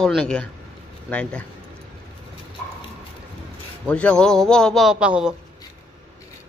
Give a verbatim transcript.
হ'ল নেকি লাইনটা বলছে হ'ব হ'ব পাপা হ'ব